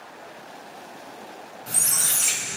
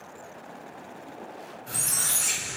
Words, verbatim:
(no speech)